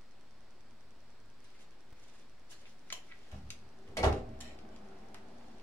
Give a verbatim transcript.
(no speech)